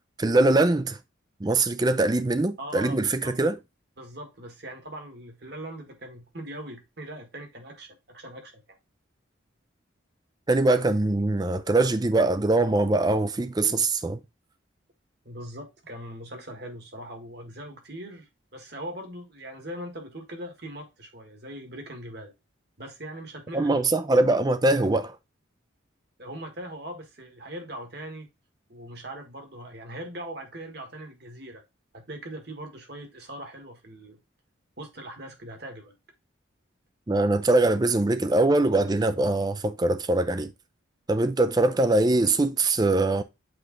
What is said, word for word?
في اللالا لاند مصري كده، تقليد منه، تقليد من اه الفكره بالظبط. كده. بالظبط، بس يعني طبعا اللي في اللا لاند ده كان كوميدي قوي، التاني لا، التاني كان اكشن اكشن اكشن يعني. تاني بقى كان تراجيدي بقى، دراما بقى، وفي قصص. بالظبط، كان مسلسل حلو الصراحة وأجزاؤه كتير، بس هو برضو يعني زي ما أنت بتقول كده في مط شوية زي بريكنج باد، بس يعني مش هتمل اما منه. صح على بقى ما تاهوا بقى. هما تاهوا اه، بس هيرجعوا تاني، ومش عارف برضو يعني هيرجعوا وبعد كده يرجعوا تاني للجزيرة. هتلاقي كده في برضو شوية إثارة حلوة في ال... وسط الأحداث كده هتعجبك. انا أنا اتفرج على بريزون بريك الاول وبعدين ابقى افكر اتفرج عليه. طب انت اتفرجت على ايه؟ سوتس؟